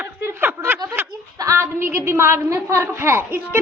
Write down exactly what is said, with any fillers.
सिर्फ कपड़ों का, पर इस आदमी के दिमाग में फर्क है। इसके